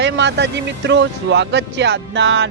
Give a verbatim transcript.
જય માતાજી મિત્રો, સ્વાગત છે આજના